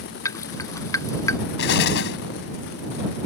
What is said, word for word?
(no speech)